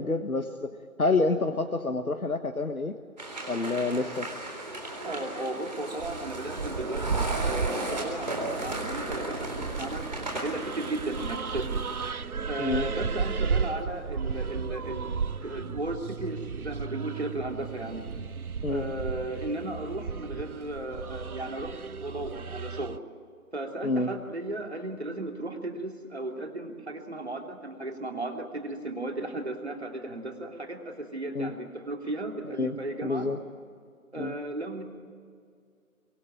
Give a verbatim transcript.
بجد. بس هل انت مخطط لما تروح هناك هتعمل ايه ولا لسه؟ اه هو بص هو صراحه انا بدات من دلوقتي ادله كتير جدا انك تبدا ببدا انشغل على الورد سيكيورز زي ما بنقول كده في الهندسه يعني آه ان انا اروح من غير آه يعني اروح وادور على شغل. فسالت حد ليا قال لي انت لازم تروح تدرس او تقدم حاجه اسمها معادله، تعمل حاجه اسمها معادله بتدرس المواد اللي احنا درسناها في اعدادي هندسه، حاجات اساسيات يعني بيمتحنوك فيها بتقدم في اي جامعه. آه لو